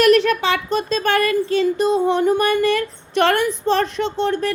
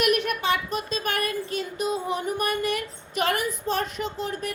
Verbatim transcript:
চালিসা পাঠ করতে পারেন, কিন্তু হনুমানের চরণ স্পর্শ করবেন